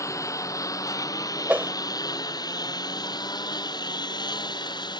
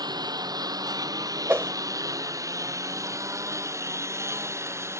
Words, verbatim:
(no speech)